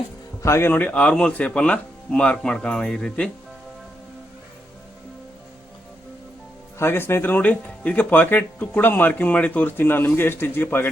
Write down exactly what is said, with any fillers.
ಹಾಗೆ ನೋಡಿ armhole ಶೇಪನ್ನು mark ಮಾಡ್ಕೊಳ್ಳೋಣ ಈ ರೀತಿ. ಹಾಗೆ ಸ್ನೇಹಿತರೆ ನೋಡಿ ಇದಕ್ಕೆ ಪಾಕೆಟ್ ಕೂಡ ಮಾರ್ಕಿಂಗ್ ಮಾಡಿ ತೋರಿಸ್ತೀನಿ ನಾನು ನಿಮಗೆ ಎಷ್ಟು ಇಂಚಿಗೆ ಪಾಕೆಟ್